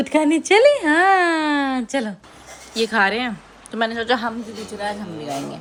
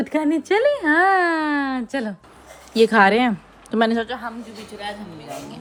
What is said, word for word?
खानी चले। हाँ चलो ये खा रहे हैं तो मैंने सोचा हम भी बीच आज हम ले आएंगे।